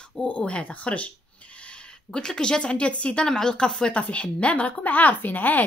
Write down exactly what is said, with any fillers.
وهذا خرج. قلت لك جات عندي هاد السيده انا معلقه فويطه في الحمام، راكم عارفين عادي